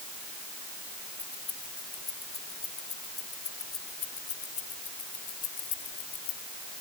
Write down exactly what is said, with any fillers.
(no speech)